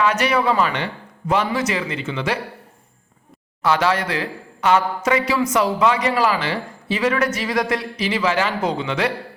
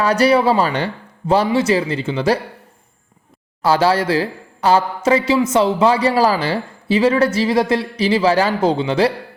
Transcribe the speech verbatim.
രാജയോഗമാണ് വന്നു ചേർന്നിരിക്കുന്നത്. അതായത് അത്രയ്ക്കും സൗഭാഗ്യങ്ങളാണ് ഇവരുടെ ജീവിതത്തിൽ ഇനി വരാൻ പോകുന്നത്.